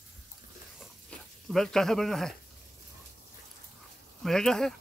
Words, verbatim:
बस कैसा बना है, महंगा है।